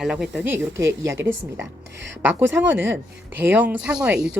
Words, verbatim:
달라고 했더니 이렇게 이야기를 했습니다. 마코 상어는 대형 상어의 일종